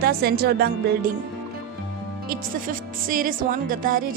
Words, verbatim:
Kolkata Central Bank building. It's the fifth Series one Qatari